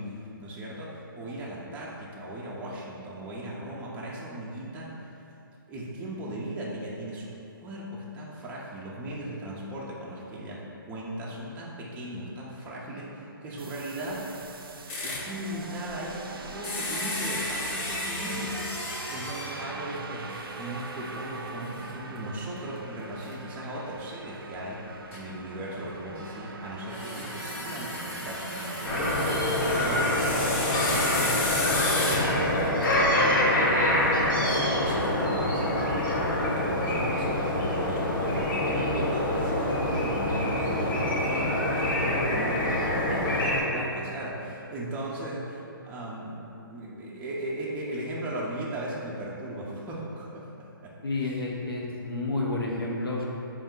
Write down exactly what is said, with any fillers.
¿no es cierto? O ir a la Antártica, o ir a Washington, o ir a Roma. Para esa hormiguita, el tiempo de vida que ella tiene, su cuerpo es tan frágil, los medios de transporte con los que ella cuenta son tan pequeños, tan frágiles, que su realidad es limitada a eso. Nosotros, en relación quizás a otros seres que hay en el universo, lo que vamos a decir, a nosotros. Entonces, um, el ejemplo de la hormiguita a veces me perturba un poco. Y es, es muy buen ejemplo.